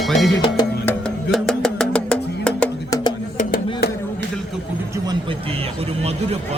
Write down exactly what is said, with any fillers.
പരിഹരിക്കുവാനും ഗർഭകാല ക്ഷീണം അകറ്റുവാനും പ്രമേഹ രോഗികൾക്ക് കുടിക്കുവാൻ പറ്റിയ ഒരു മധുര